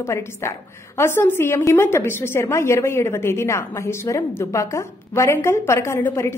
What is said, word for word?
పర్యటిస్తారు. అస్సాం సీఎం హిమంత బిశ్వ శర్మ ఇరవై ఏడవ తేదీన మహేశ్వరం, దుబ్బాక, వరంగల్, పరకాలలో పర్యటిస్తారు.